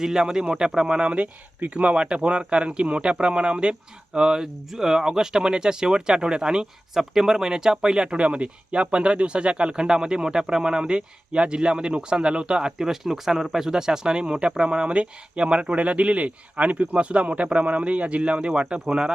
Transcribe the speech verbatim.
जिल्ह्यामध्ये मोठ्या प्रमाणामध्ये पीक विमा वाटप होणार, कारण की मोठ्या प्रमाणामध्ये ऑगस्ट महिन्याच्या शेवटच्या आठवड्यात आणि सप्टेंबर महिन्याच्या पहिल्या आठवड्यामध्ये या पंधरा दिवसाच्या कालखंडामध्ये मोठ्या प्रमाणामध्ये या जिल्ह्यामध्ये नुकसान झालं होतं। अतिवृष्टी नुकसान भरपाई सुद्धा शासनाने मोठ्या प्रमाणामध्ये या मराठवाड्याला दिलेली आहे आणि पीक विमा सुद्धा मोठ्या प्रमाणामध्ये या जिल्ह्यामध्ये वाटप होणार